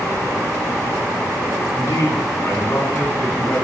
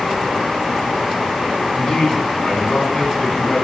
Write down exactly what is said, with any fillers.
Indeed, I do not think that you have